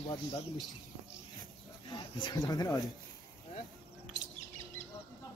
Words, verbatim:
बाद में दाग लिस्ट